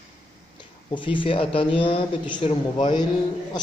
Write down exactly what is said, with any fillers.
وفي فئة تانية بتشتري موبايل